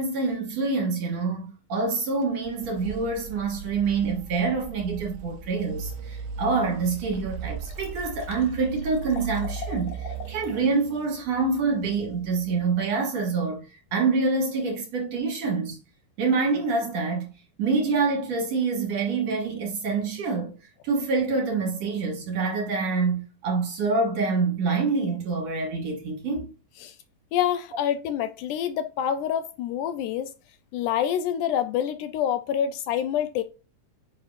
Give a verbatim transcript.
The influence, you know, also means the viewers must remain aware of negative portrayals or the stereotypes because the uncritical consumption can reinforce harmful ba- this, you know, biases or unrealistic expectations, reminding us that media literacy is very, very essential to filter the messages rather than absorb them blindly into our everyday thinking. Yeah, ultimately, the power of movies lies in their ability to operate simultaneously